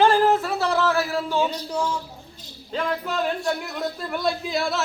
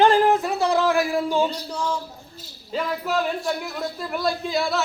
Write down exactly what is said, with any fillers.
சிறந்தவராக இருந்தோம் எனக்கோ வெண் தண்ணீர் கொடுத்து பிள்ளைக்கு ஏதா